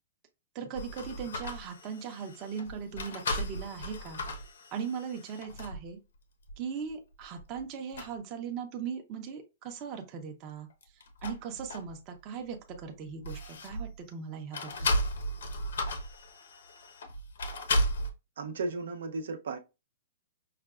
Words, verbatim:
तर कधी-कधी त्यांच्या हातांच्या हालचालींकडे तुम्ही लक्ष दिलं आहे का? आणि मला विचारायचं आहे, की हातांच्या ह्या हालचालींना तुम्ही म्हणजे कसं अर्थ देता? आणि कसं समजता? काय व्यक्त करते ही गोष्ट? काय वाटते तुम्हाला ह्याबद्दल? आमच्या जीवनामध्ये जर पाय